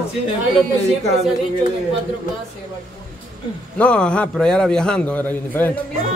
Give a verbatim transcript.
Siempre, siempre se ha dicho de cuatro clases. No, ajá, pero ella era viajando, era bien diferente.